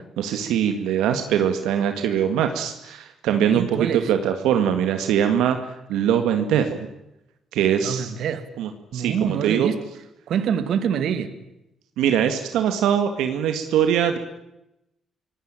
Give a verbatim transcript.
No sé si le das, pero está en H B O Max. Cambiando un ¿Y cuál poquito de es? plataforma, mira, se llama Love and Death, que Love and es, Death. como, sí, No, como no te la he visto. digo, Cuéntame, cuéntame de ella. mira, esto está basado en una historia